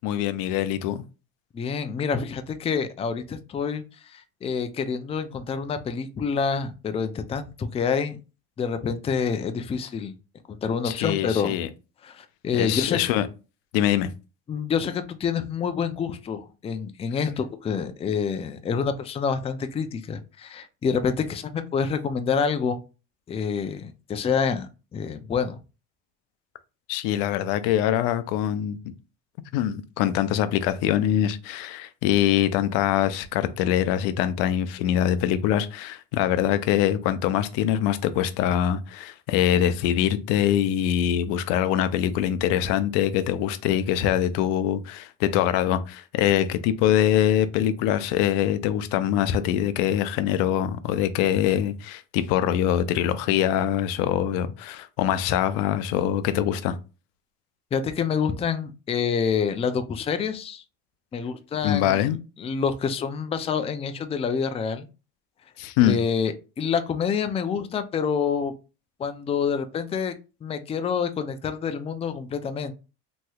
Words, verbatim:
Muy bien, Miguel, ¿y tú? Bien, mira, fíjate que ahorita estoy eh, queriendo encontrar una película, pero entre tanto que hay, de repente es difícil encontrar una opción, Sí, pero sí, eh, yo es sé, eso. Dime, dime. yo sé que tú tienes muy buen gusto en, en esto, porque eh, eres una persona bastante crítica, y de repente quizás me puedes recomendar algo eh, que sea eh, bueno. Sí, la verdad que ahora con, con tantas aplicaciones y tantas carteleras y tanta infinidad de películas, la verdad que cuanto más tienes, más te cuesta eh, decidirte y buscar alguna película interesante que te guste y que sea de tu, de tu agrado. Eh, ¿qué tipo de películas eh, te gustan más a ti? ¿De qué género o de qué tipo rollo trilogías o, o más sagas o qué te gusta? Fíjate que me gustan eh, las docuseries, me Vale. gustan los que son basados en hechos de la vida real. Hmm. Eh, y la comedia me gusta, pero cuando de repente me quiero desconectar del mundo completamente.